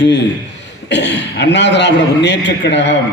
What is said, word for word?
Anna Dravida Munnetra Kazhagam